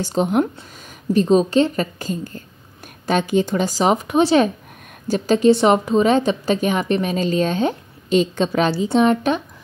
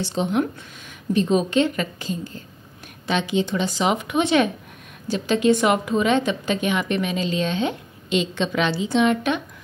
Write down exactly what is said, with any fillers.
इसको हम भिगो के रखेंगे ताकि ये थोड़ा सॉफ्ट हो जाए। जब तक ये सॉफ्ट हो रहा है तब तक यहाँ पे मैंने लिया है एक कप रागी का आटा,